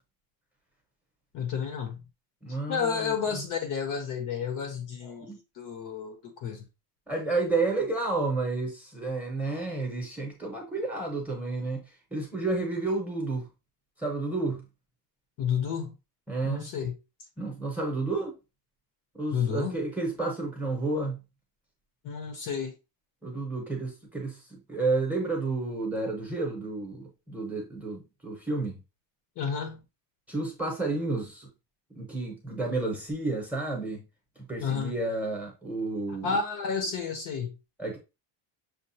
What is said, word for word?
Eu também não. Não, eu, eu gosto Mano, da ideia, eu gosto da ideia, eu gosto de, do, do coisa. a, a ideia é legal, mas, é, né, eles tinham que tomar cuidado também, né? Eles podiam reviver o Dudu. Sabe o Dudu? O Dudu? Não É. sei. Não, não sabe o Dudu? Os, Dudu? aque- aqueles pássaros que não voam. Não sei. O Dudu, que eles, que eles, é, lembra do, da Era do Gelo, do, do, de- do, do filme? Aham, Tinha os passarinhos que, da melancia, sabe? Que aham. perseguia o... Ah, eu sei, eu sei.